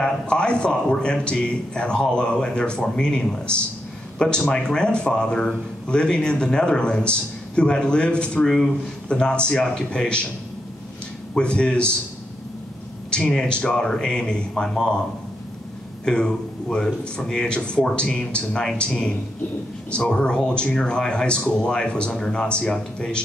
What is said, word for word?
that I thought were empty and hollow and therefore meaningless. But to my grandfather, living in the Netherlands, who had lived through the Nazi occupation with his teenage daughter, Amy, my mom, who was from the age of fourteen to nineteen. So her whole junior high, high school life was under Nazi occupation.